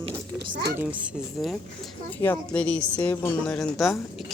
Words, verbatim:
göstereyim size. Fiyatları ise bunların da